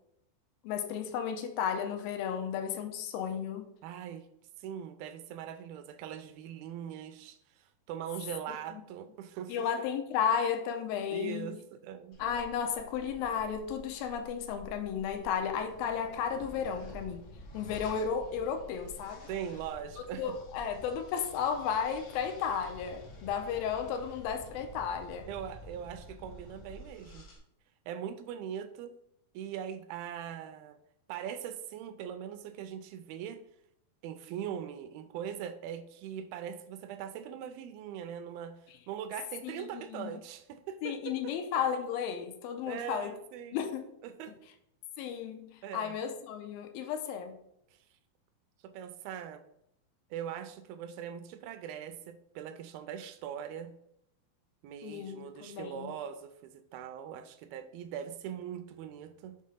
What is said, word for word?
Mas principalmente Itália no verão, deve ser um sonho. Ai, sim, deve ser maravilhoso. Aquelas vilinhas, tomar um Sim. gelato. E lá tem praia também. Isso. Ai, nossa, culinária, tudo chama atenção pra mim na Itália. A Itália é a cara do verão pra mim. Um verão euro- europeu, sabe? Sim, lógico. Todo, é, todo o pessoal vai pra Itália. Dá verão, todo mundo desce pra Itália. Eu, eu acho que combina bem mesmo. É muito bonito e aí a, parece assim, pelo menos o que a gente vê em filme, em coisa, é que parece que você vai estar sempre numa vilinha, né? Numa, num lugar que tem trinta Sim, habitantes. sim, e ninguém fala inglês, todo mundo fala. É, sim. Sim, ai, É. meu sonho. E você? Deixa eu pensar. Eu acho que eu gostaria muito de ir para a Grécia, pela questão da história mesmo, Sim, dos também. filósofos e tal. Acho que deve, e deve ser muito bonito.